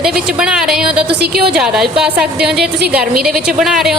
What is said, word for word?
ਦੇ ਵਿੱਚ ਬਣਾ ਰਹੇ ਹੋ ਤਾਂ ਤੁਸੀਂ ਘਿਓ ਜ਼ਿਆਦਾ ਵੀ ਪਾ ਸਕਦੇ ਹੋ। ਜੇ ਤੁਸੀਂ ਗਰਮੀ ਦੇ ਵਿੱਚ ਬਣਾ ਰਹੇ ਹੋ